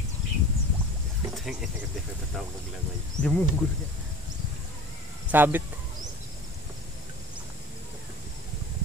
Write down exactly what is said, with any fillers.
Dimunggur. Sabit.